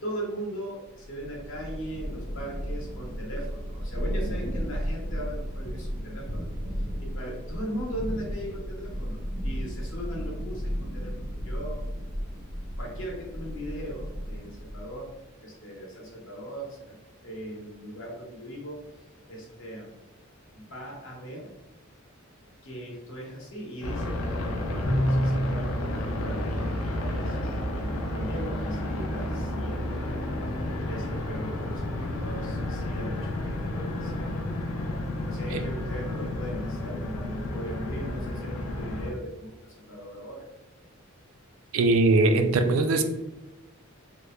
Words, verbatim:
todo el mundo se ve en la calle, en los parques, con teléfono. O sea, bueno, ya saben que la gente ahora prohíbe su teléfono. Y para, todo el mundo anda en la calle con teléfono. Y se suben a los buses con teléfono. Yo, cualquiera que tome un video en El Salvador, este, San Salvador, el lugar donde yo vivo, este, va a ver que esto es así. Y dice, Eh, en términos de